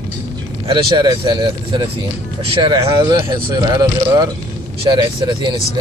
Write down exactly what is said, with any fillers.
على شارع ثلاثين، فالشارع هذا حيصير على غرار شارع الثلاثين الإسلامي.